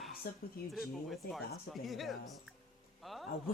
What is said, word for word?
Gossip with Eugene? What's they gossiping about? I